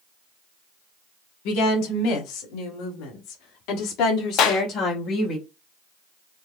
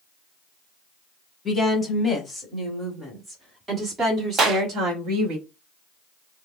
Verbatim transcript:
Began to miss new movements and to spend her spare time re-reading